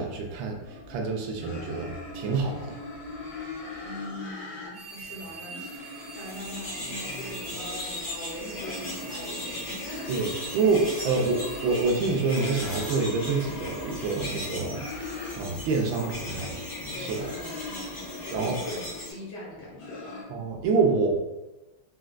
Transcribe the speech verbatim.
去看看这个事情，我觉得挺好的。对，因为呃，我我我听你说你是想要做一个自己的一个那个啊电商平台，是吧？然后 B 站的感觉吧。哦，因为我